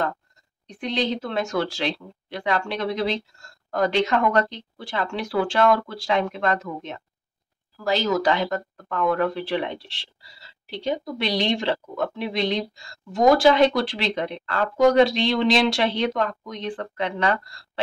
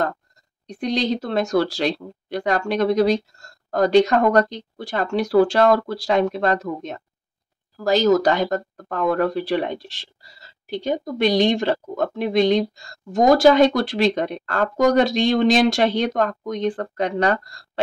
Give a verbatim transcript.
इसीलिए ही तो मैं सोच रही हूँ। जैसे आपने कभी कभी देखा होगा कि कुछ आपने सोचा और कुछ टाइम के बाद हो गया, वही होता है पावर ऑफ विजुअलाइजेशन। ठीक है, तो बिलीव रखो, अपनी बिलीव, वो चाहे कुछ भी करे, आपको अगर रीयूनियन चाहिए तो आपको ये सब करना